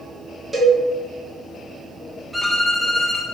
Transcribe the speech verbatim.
(no speech)